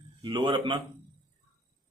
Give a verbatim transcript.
lower अपना